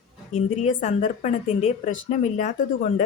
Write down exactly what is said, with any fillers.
ഇന്ദ്രിയ സന്ദർപ്പണത്തിൻ്റെ പ്രശ്നമില്ലാത്തതുകൊണ്ട്